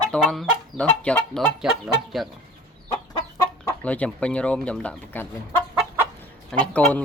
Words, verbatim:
toàn đó chật đó chật đó chật lấy chầm pin rôm chầm đạm cắt lên anh côn